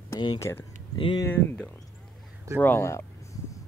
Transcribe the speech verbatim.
and Kevin, and Dylan. We're all out.